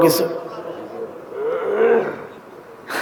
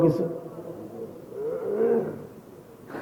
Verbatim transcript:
কিছু